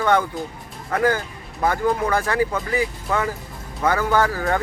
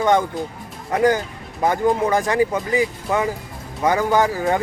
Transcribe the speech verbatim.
આવતું અને બાજુમાં મોડાસાની પબ્લિક પણ વારંવાર રવિ